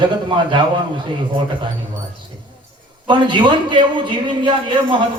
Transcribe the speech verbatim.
જગતમાં જવાનું છે એ સો ટકાની વાત છે, પણ જીવન કેવું જીવી ગયા એ મહત્વ